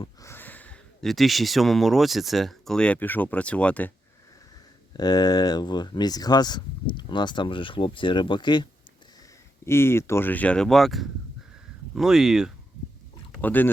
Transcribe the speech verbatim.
У дві тисячі сьомому році, це коли я пішов працювати е, в міськгаз, у нас там вже ж хлопці рибаки, і теж я рибак. Ну і один